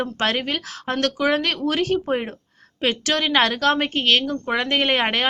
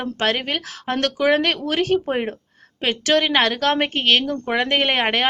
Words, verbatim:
பரிவில் அந்த குழந்தை உருகி போயிடும். பெற்றோரின் அருகாமைக்கு ஏங்கும் குழந்தைகளை அடையாளம்